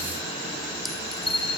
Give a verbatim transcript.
(no speech)